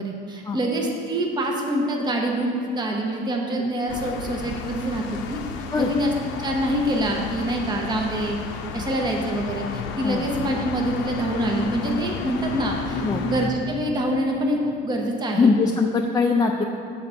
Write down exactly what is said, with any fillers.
Correct. हां. लगेच ती पाच मिनिटात गाडी घेऊन तिथं आली. म्हणजे ती आमच्या नेअर सो सोसायटीमध्येच राहत होती. तर बरं. तिने असा विचार नाही केला, की नाही का जाऊ दे, कशाला जायचं वगैरे. ती हां. लगेच माझ्या मदतीला धावून आली. म्हणजे ते म्हणतात ना, हो. गरजेच्या वेळी धावून येणं पण हे खूप गरजेचं आहे. म्हणजे संकटकाळी नाते